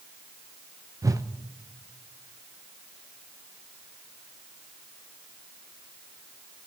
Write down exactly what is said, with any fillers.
(no speech)